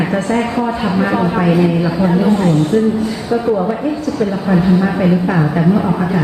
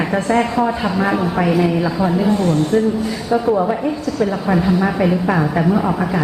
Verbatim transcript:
จะแทรกข้อธรรมะลงไปในละครเรื่องหลวงซึ่งก็กลัวว่าเอ๊ะจะเป็นละครธรรมะไปหรือเปล่าแต่เมื่อออกอากาศ